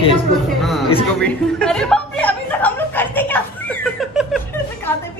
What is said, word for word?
इसको भी। अरे बाप रे, अभी तक हम लोग करते क्या?